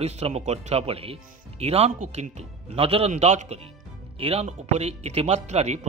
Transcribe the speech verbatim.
परिश्रम करथिबा बेले ईरान को किंतु नजरअंदाज करी ईरान उपरे एते मात्रा